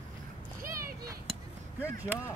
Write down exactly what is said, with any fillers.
Good job.